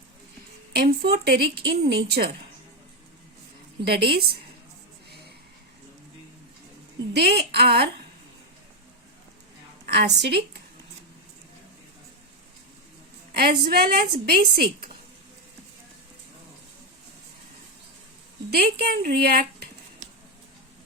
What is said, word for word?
amphoteric in nature, that is they are acidic as well as basic. They can react